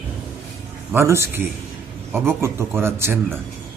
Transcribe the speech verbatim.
মানুষকে অবগত করাচ্ছেন না।